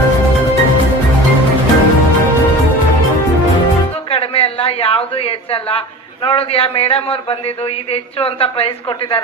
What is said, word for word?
ಕಡಿಮೆ ಅಲ್ಲ, ಯಾವುದು ಹೆಚ್ಚಲ್ಲ. ನೋಡೋದು ಯಾ ಮೇಡಮ್ ಅವ್ರು ಬಂದಿದ್ದು ಇದು ಹೆಚ್ಚು ಅಂತ ಪ್ರೈಸ್ ಕೊಟ್ಟಿದ್ದಾರೆ.